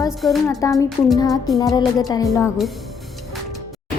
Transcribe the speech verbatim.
Cross करून आता आम्ही पुन्हा किनाऱ्यालगत आलेलो आहोत.